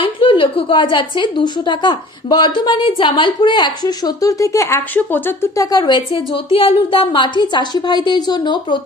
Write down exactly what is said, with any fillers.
লক্ষ্য করা যাচ্ছে দুশো টাকা। বর্তমানে জামালপুরে একশো সত্তর থেকে একশো পঁচাত্তর টাকা রয়েছে জ্যোতি আলুর দাম। মাঠে চাষি ভাইদের জন্য